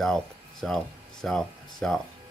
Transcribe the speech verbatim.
south, south, south, south.